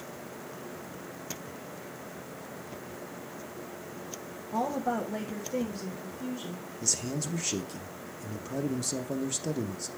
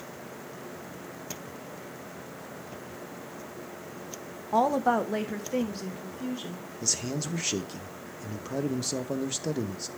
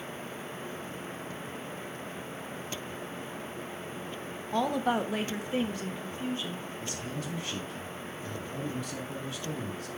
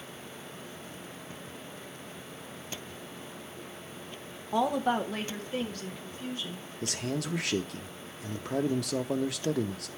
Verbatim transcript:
All about later things in confusion. His hands were shaking, and he prided himself on their steadiness.